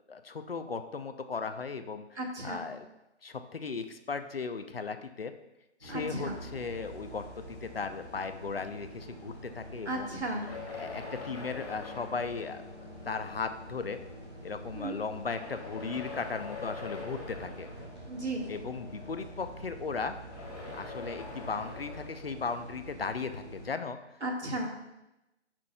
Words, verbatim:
আ ছোট গর্ত মতো করা হয় এবং আ আচ্ছা। সবথেকে এক্সপার্ট যে ওই খেলাটিতে, সে আচ্ছা। হচ্ছে ওই গর্তটিতে তার পায়ের গোড়ালি রেখে সে ঘুরতে থাকে এবং আচ্ছা। এ একটা টিমের আ সবাই আ তার হাত ধরে এরকম আ হুম। লম্বা একটা ঘড়ির কাঁটার মতো আসলে ঘুরতে থাকে। জি। এবং বিপরীত পক্ষের ওরা আসলে একটি বাউন্ডারি থাকে, সেই বাউন্ডারিতে দাঁড়িয়ে থাকে। যেন আচ্ছা।